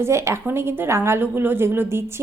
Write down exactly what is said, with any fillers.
যে এখনই কিন্তু রাঙালুগুলো যেগুলো দিচ্ছি